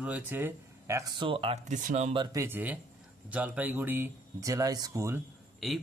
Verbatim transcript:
রয়েছে একশো আটত্রিশ নম্বর পেজে জলপাইগুড়ি জেলা স্কুল। এই